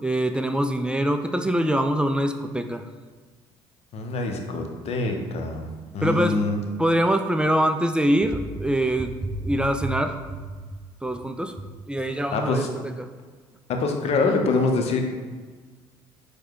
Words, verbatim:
eh, tenemos dinero. ¿Qué tal si lo llevamos a una discoteca? Una discoteca. Pero pues Mm, podríamos primero, antes de ir, eh, ir a cenar todos juntos y de ahí ya vamos Ah, a la pues, discoteca. ah, pues claro, le podemos decir.